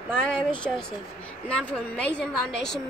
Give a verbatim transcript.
My name is Joseph, and I'm from Amazing Foundation